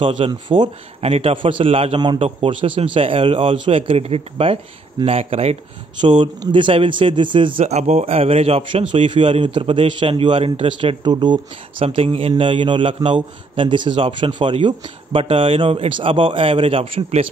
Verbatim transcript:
thousand four, and it offers a large amount of courses and also accredited by N A C, right? So this I will say this is above average option. So if you are in Uttar Pradesh and you are interested to do something in uh, you know Lucknow, then this is option for you. But uh, you know it's above average option. Placement